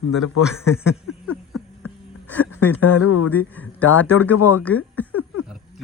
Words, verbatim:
ഇന്നലെ പോ ഊതി ടാറ്റ കൊടുക്ക പോക്ക്